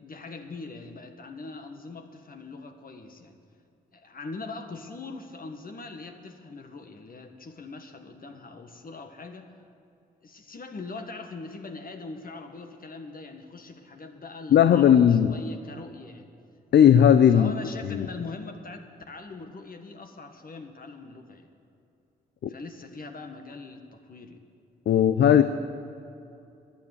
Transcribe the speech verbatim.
دي حاجة كبيرة يعني، بقت عندنا أنظمة بتفهم اللغة كويس يعني. عندنا بقى قصور في أنظمة اللي هي بتفهم الرؤية، اللي هي تشوف المشهد قدامها أو الصورة أو حاجة، سيبك من اللي هو تعرف إن في بني آدم وفي عربية وفي كلام ده، يعني تخش في الحاجات بقى لاحظ ان شوية كرؤية يعني. اي هذه فهو أنا شايف إن المهمة بتاعت تعلم الرؤية دي أصعب شوية من تعلم اللغة يعني، فلسه فيها بقى مجال للتطوير يعني. وهذه